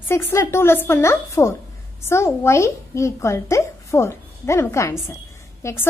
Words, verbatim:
six la two less panna four. So y equal to four. Then நமக்கு answer. X